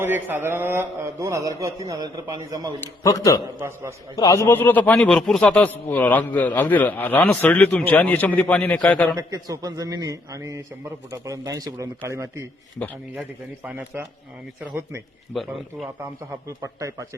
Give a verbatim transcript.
एक साधारण दोन हजार किंवा तीन हजार लिटर पाणी जमा होईल फक्त. बस बस. तर आजूबाजूला तर पाणी भरपूर आता अगदी रानं सडली तुमची आणि याच्यामध्ये पाणी नाही, काय कारण? टक्के चोपन्न जमिनी आणि शंभर फुटापर्यंत ऐंशी फुटापर्यंत काळी माती आणि या ठिकाणी पाण्याचा निचरा होत नाही. परंतु आता आमचा हा पट्टा आहे पाच